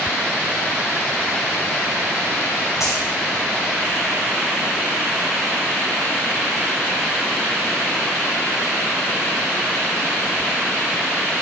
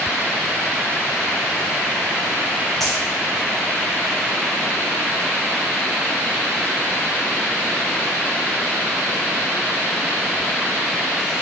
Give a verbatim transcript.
(no speech)